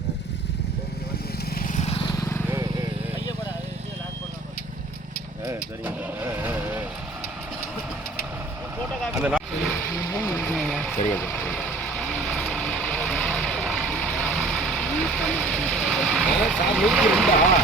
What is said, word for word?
சரிங்க சார்.